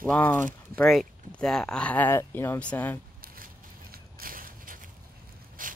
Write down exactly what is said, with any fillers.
long break that I had, you know what I'm saying?